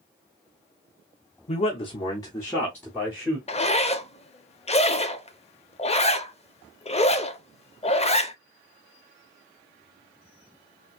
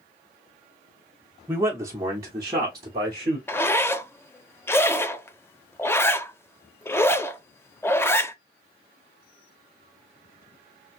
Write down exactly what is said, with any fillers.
We went this morning to the shops to buy shoes.